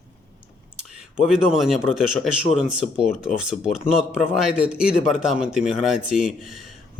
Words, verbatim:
Повідомлення про те, що Assurance Support of Support Not Provided, і Департамент імміграції